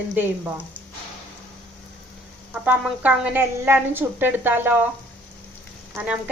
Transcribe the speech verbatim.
എന്ത് ചെയ്യുമ്പോ. അപ്പൊ നമുക്ക് അങ്ങനെ എല്ലാരും ചുട്ടെടുത്താലോ. നമുക്ക്